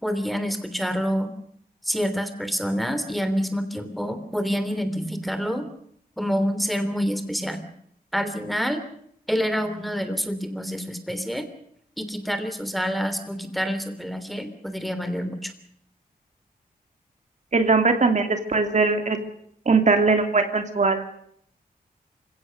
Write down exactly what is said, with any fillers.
podían escucharlo ciertas personas y al mismo tiempo podían identificarlo como un ser muy especial. Al final, él era uno de los últimos de su especie y quitarle sus alas o quitarle su pelaje podría valer mucho. El hombre también después de untarle el ungüento en su ala.